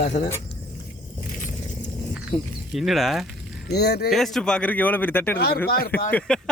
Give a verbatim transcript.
என்னடா டேஸ்ட் பாக்குறதுக்கு எவ்வளவு பெரிய தட்டு எடுத்து